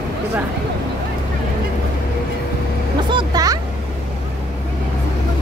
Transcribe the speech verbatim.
Diba? Masud ta?